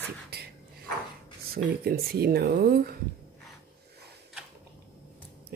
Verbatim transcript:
it. So you can see now